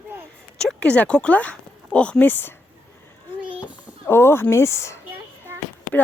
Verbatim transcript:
Evet. Çok güzel kokla. Oh mis. Mis. Oh mis.